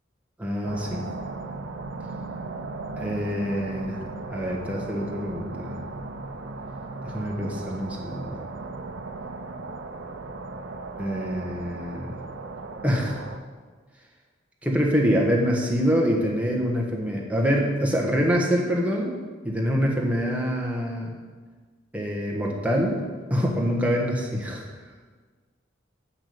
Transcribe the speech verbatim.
Ah, sim. Eh, a ver, te voy a hacer otra pregunta. Déjame pensar un segundo. Eh, ¿Qué prefería? ¿Haber nacido y tener una enfermedad? Haber, o sea, renacer, perdón, y tener una enfermedad eh, mortal o nunca haber nacido.